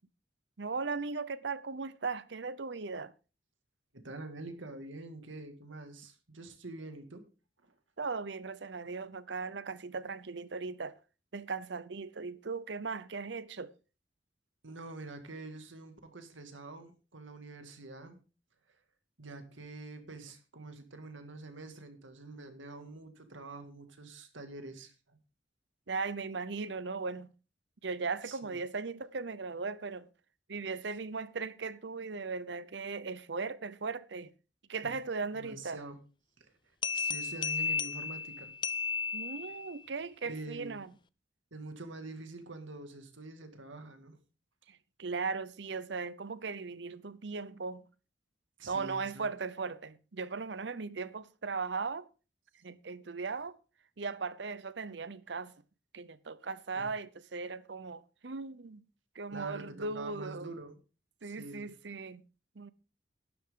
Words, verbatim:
Hola amigo, ¿qué tal? ¿Cómo estás? ¿Qué es de tu vida? ¿Qué tal, Angélica? Bien, ¿qué, qué más? Yo estoy bien, ¿y tú? Todo bien, gracias a Dios. Acá en la casita tranquilito ahorita, descansandito. ¿Y tú qué más? ¿Qué has hecho? No, mira que yo estoy un poco estresado con la universidad, ya que, pues, como estoy terminando el semestre, entonces me han dejado mucho trabajo, muchos talleres. Ay, me imagino, ¿no? Bueno, yo ya hace como diez Sí, añitos que me gradué, pero viví ese mismo estrés que tú y de verdad que es fuerte, fuerte. ¿Y qué estás estudiando ahorita? demasiado. Estoy estudiando ingeniería informática Mm, ok, qué y fino. es mucho más difícil cuando se estudia y se trabaja, ¿no? Claro, sí, o sea, es como que dividir tu tiempo. No, Sí, no es exacto. fuerte, fuerte. Yo por lo menos en mis tiempos trabajaba, eh, estudiaba y aparte de eso atendía mi casa, que ya estoy casada y entonces era como, mm, qué Claro, te tocaba más mordudo. duro. Sí, sí, Sí. sí. Mm.